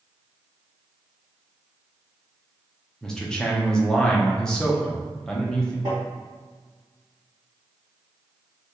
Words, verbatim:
Mister Chen was lying on his sofa, underneath him.